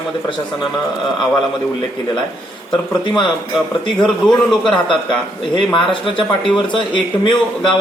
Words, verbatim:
मध्ये प्रशासनानं अहवालामध्ये उल्लेख केलेला आहे. तर प्रतिमा प्रति घर दोन लोक राहतात का, हे महाराष्ट्राच्या पाठीवरचं एकमेव गाव